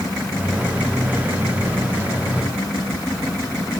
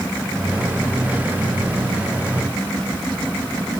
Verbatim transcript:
(no speech)